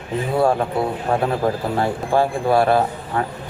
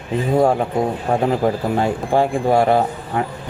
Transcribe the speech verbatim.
వ్యూహాలకు పదును పెడుతున్నాయి. తుపాకీ ద్వారా